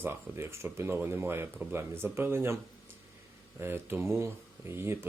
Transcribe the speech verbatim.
заходи, якщо пінова не має проблем із запиленням, тому її